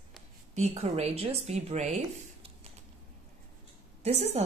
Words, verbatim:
Be courageous, be brave. This is a